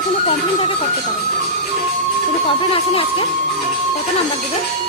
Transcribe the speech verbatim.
কোনো কমপ্লেন থাকে করতে পারেন। কোনো কমপ্লেন আসেনি আজকে? কত নাম্বার দেবেন?